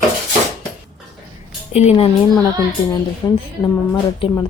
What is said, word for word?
ಇಲ್ಲಿ ನಾನು ಏನು ಮಾಡೋಕೆ ಹೊಂತೀನಿ ಅಂದರೆ ಫ್ರೆಂಡ್ಸ್, ನಮ್ಮಮ್ಮ ರೊಟ್ಟಿ ಮಾಡ್ತಾರೆ.